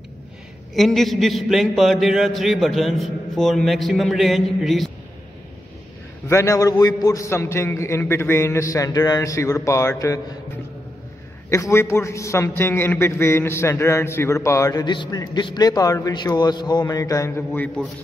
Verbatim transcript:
In this displaying part there are three buttons for maximum range. Whenever we put something in between sender and receiver part, if we put something in between sender and receiver part, this display part will show us how many times we put